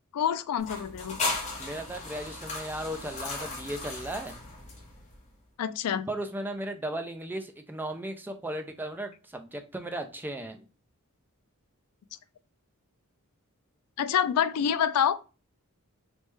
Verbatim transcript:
Course कौन सा कर रहे हो? मेरा था ग्रेजुएशन में यार, वो चल रहा है, मतलब बीए चल रहा है। अच्छा। पर उसमें ना मेरे डबल इंग्लिश, इकोनॉमिक्स और पॉलिटिकल, मतलब सब्जेक्ट तो मेरे अच्छे हैं। अच्छा बट ये बताओ